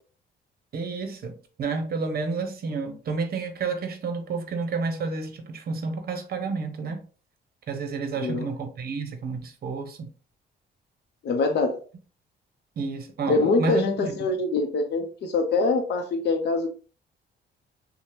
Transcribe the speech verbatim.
Isso, né? Pelo menos assim, ó, também tem aquela questão do povo que não quer mais fazer esse tipo de função por causa do pagamento, né? Que às vezes eles acham que não Uhum. compensa, que é muito esforço. É verdade. Isso, Tem ó, mas muita gente assim assim, hoje em dia. Tem gente que só quer para ficar em casa